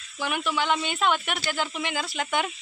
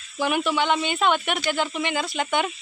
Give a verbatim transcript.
म्हणून तुम्हाला मी सावध करते, जर तुम्ही येणार असला तर